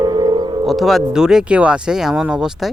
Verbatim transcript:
অথবা দূরে কেউ আসে এমন অবস্থায়